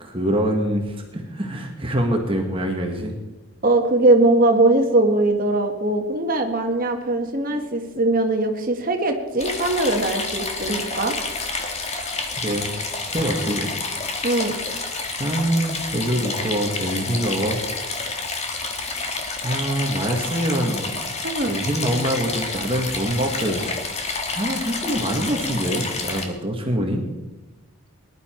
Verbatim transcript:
그런 그런 것 때문에 고양이가 되지? 어, 그게 뭔가 멋있어 보이더라고. 근데 만약 변신할 수 있으면은 역시 새겠지? 하늘을 날 수 있으니까. 그래, 생각해. 응. 아, 애들부터 변신 로봇. 아, 나였으면 변신 로봇 말고 좀 다른 좋은 것들. 아, 사실 많은 것 같은데. 다른 것도 충분히.